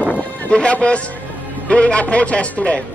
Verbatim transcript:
to help us during our protest today.